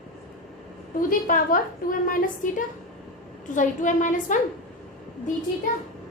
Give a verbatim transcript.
to the power two m minus theta, sorry two m minus one d theta